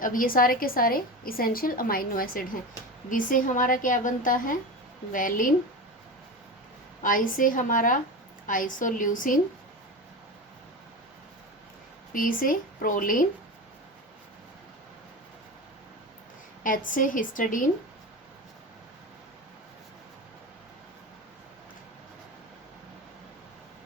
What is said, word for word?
अब ये सारे के सारे इसेंशियल अमाइनो एसिड हैं। वी से हमारा क्या बनता है, वैलिन। आई से हमारा आइसोल्यूसिन। पी से प्रोलिन। एच से हिस्टडीन।